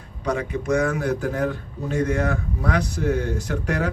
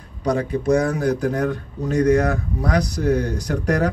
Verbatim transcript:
para que puedan eh, tener una idea más eh, certera